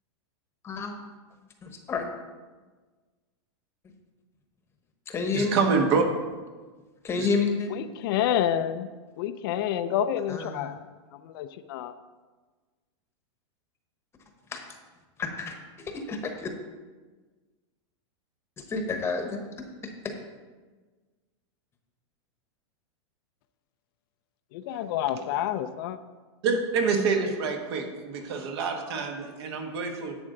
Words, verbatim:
Wow. I'm sorry. Can you It's coming, bro. Can you hear me? We can. We can. Go ahead and Uh, try. I'm gonna let you know. See, guys. You gotta go outside or something. Let, let me say this right quick because a lot of times, and I'm grateful